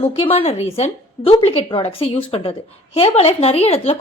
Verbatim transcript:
முக்கியமான reason duplicate ப்ராடக்ட்ஸை use பண்றது. ஹேர்பல் லைஃப் நிறைய இடத்துல